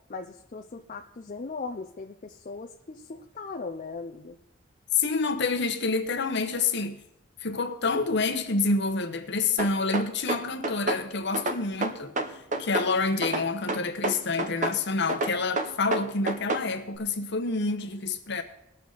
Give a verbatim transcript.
Mas isso trouxe impactos enormes. Teve pessoas que surtaram, né, amiga? Sim, não teve gente que literalmente assim ficou tão doente que desenvolveu depressão. Eu lembro que tinha uma cantora que eu gosto muito, que é a Lauren Daigle, uma cantora cristã internacional, que ela falou que naquela época assim foi muito difícil para ela.